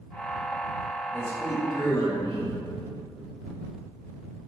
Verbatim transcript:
It's coming through on me.